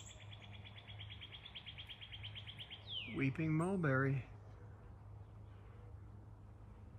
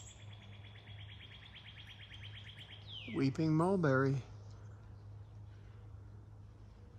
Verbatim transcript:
Weeping mulberry.